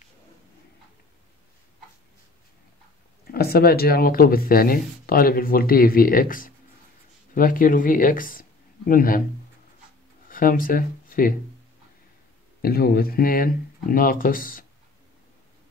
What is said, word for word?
هسا باجي على المطلوب الثاني، طالب الفولتية في اكس، فبحكي له في اكس منها خمسة في اللي هو اثنين ناقص